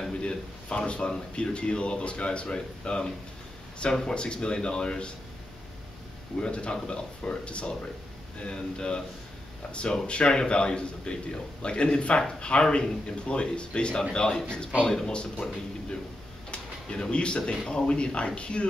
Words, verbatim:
And we did Founders Fund, like Peter Thiel, all those guys, right? Um, seven point six million dollars. We went to Taco Bell for to celebrate, and uh, so sharing of values is a big deal. Like, and in fact, hiring employees based on values is probably the most important thing you can do. You know, we used to think, oh, we need I Q,